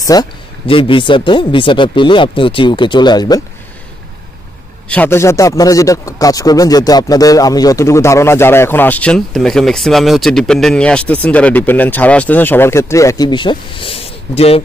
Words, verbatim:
Visa, যে ভিসাতে ভিসাটা পেলে আপনি হচ্ছে ইউকে চলে আসবেন। সাথে সাথে আপনারা যেটা কাজ করবেন, যেহেতু আপনাদের আমি যতটুকু ধারণা যারা এখন আসছেন ম্যাক্সিমামে হচ্ছে ডিপেন্ডেন্ট নিয়ে আসতেছেন, যারা ডিপেন্ডেন্ট ছাড়া আসতেছেন সবার ক্ষেত্রে একই বিষয় যে